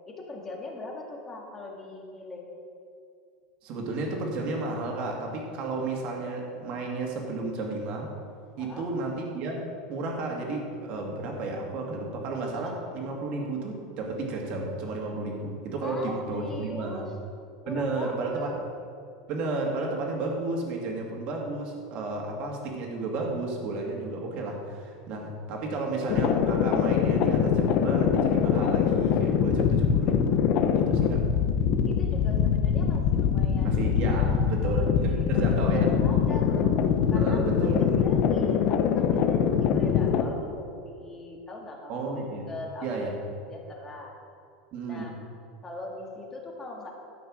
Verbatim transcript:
Itu per jamnya berapa tuh Kak kalau di Milik? Sebetulnya itu per jamnya mahal, Kak. Tapi kalau misalnya mainnya sebelum jam lima, itu Heeh. nanti dia murah, Kak. Jadi eh, berapa ya? Aku agak lupa. Kalau nggak salah lima puluh ribu tuh dapat tiga jam. Cuma lima puluh ribu. Itu kalau di Oh, bawah jam lima. serius? Bener. Murah Padahal tempat, ya? bener. Padahal tempatnya bagus. Mejanya pun bagus. eh, apa, sticknya juga bagus. Bolanya juga oke lah. Nah, tapi kalau misalnya kakak mainnya di atas jam lima, nanti jadi mahal lagi. Kayak dua jam tujuh puluh ribu. Gitu sih, Kak. Itu juga sebenarnya masih lumayan Masih, ya, betul. Terjangkau ya. terjangkau tuh. Karena Eh, aku betul. juga sebenarnya di dekat tempatnya ada di Predator tuh. Di tahu nggak kamu Oh, iya. deket Iya, apa ya. Sejahtera. Nah, Hmm. kalau di situ tuh kalau nggak